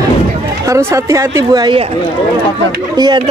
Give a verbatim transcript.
Harus hati-hati buaya. Iya.